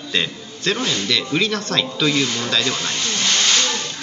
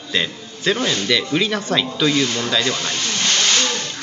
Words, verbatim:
ってゼロえんで売りなさいという問題ではないです。